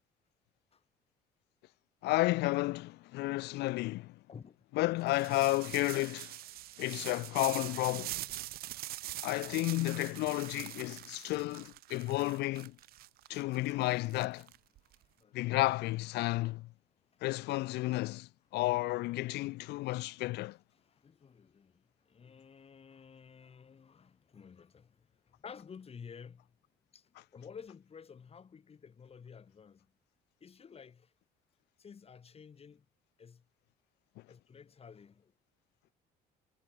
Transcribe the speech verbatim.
I haven't personally, but I have heard it. It's a common problem. I think the technology is still evolving to minimize that. The graphics and responsiveness are getting too much better. This one is mm, too much better. That's good to hear. I'm always impressed on how quickly technology advances. It feels like things are changing ex- exponentially.